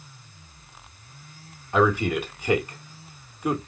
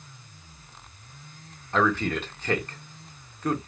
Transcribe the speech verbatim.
I repeated, cake. Good.